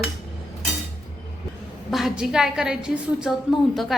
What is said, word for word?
भाजी काय करायची सुचत नव्हतं.